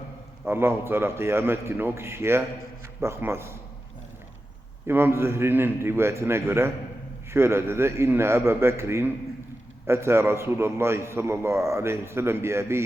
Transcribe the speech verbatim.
Allah-u Teala kıyamet günü o kişiye bakmaz. İmam Zühri'nin rivayetine göre şöyle dedi: İnne Ebu Bekir'in ete Resulullah sallallahu aleyhi ve sellem bi abi